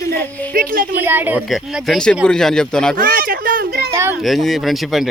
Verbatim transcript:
okay friendship గురించి అని చెప్తావు నాకు ఏంది ఫ్రెండ్షిప్ అంటే